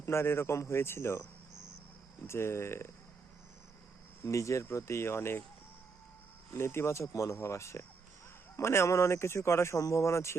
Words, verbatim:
আপনার এরকম হয়েছিল যে নিজের প্রতি অনেক নেতিবাচক মনোভাব আসে, মানে এমন অনেক কিছু করার সম্ভাবনা ছিল